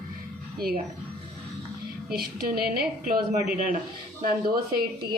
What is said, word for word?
ಈಗ ಇಷ್ಟನ್ನೇ ಕ್ಲೋಸ್ ಮಾಡಿಡೋಣ. ನಾನು ದೋಸೆ ಹಿಟ್ಟಿಗೆ